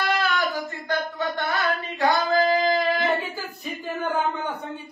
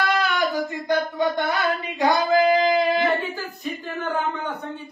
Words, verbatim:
तत्वता निघावे. लगेच सीतेनं रामाला सांगितलं